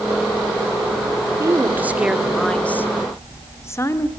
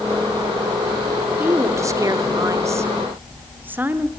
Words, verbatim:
You want to scare the mice. Simon,